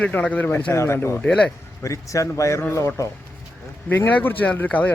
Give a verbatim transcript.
നടക്കുന്ന ഒരു മനുഷ്യനെ കണ്ടുമുട്ടി അല്ലേ? ഒരു വയറിനുള്ള ഓട്ടോ. ഇങ്ങനെ കുറിച്ച് ഞാനൊരു കഥ